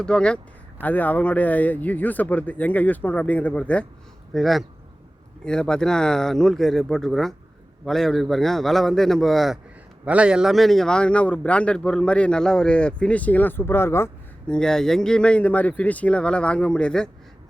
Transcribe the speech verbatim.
ஊற்றுவாங்க. அது அவங்களுடைய யூ யூஸை பொறுத்து, எங்கே யூஸ் பண்ணுறோம் அப்படிங்கிறத பொறுத்து. சரிங்களா? இதில் பார்த்தீங்கன்னா நூல் கயிறு போட்டிருக்குறோம். வலை எப்படி பாருங்கள். வலை வந்து நம்ம வலை எல்லாமே நீங்கள் வாங்கினா ஒரு பிராண்டட் பொருள் மாதிரி நல்லா ஒரு ஃபினிஷிங்கெல்லாம் சூப்பராக இருக்கும். நீங்கள் எங்கேயுமே இந்த மாதிரி ஃபினிஷிங்கில் வலை வாங்க முடியாது.